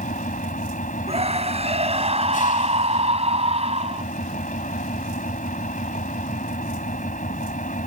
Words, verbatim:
(no speech)